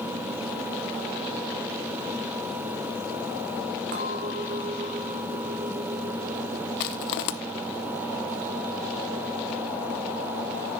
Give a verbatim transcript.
(no speech)